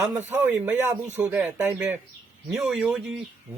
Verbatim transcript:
အမဆောက်ရင်မရဘူးဆိုတဲ့အတိုင်းပဲမြို့ရိုးကြီး